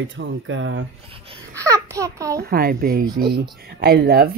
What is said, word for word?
Tonka. Hi, Pepe. Hi, baby. I love you.